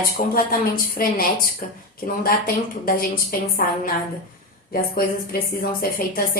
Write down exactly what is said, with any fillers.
completamente frenética, que não dá tempo da gente pensar em nada. E as coisas precisam ser feitas